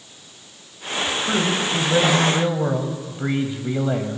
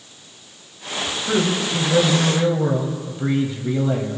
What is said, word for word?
Fruit is lives in the real world, breathes real air.